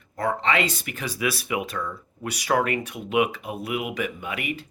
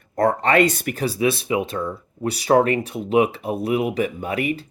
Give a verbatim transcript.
Our ice, because this filter was starting to look a little bit muddied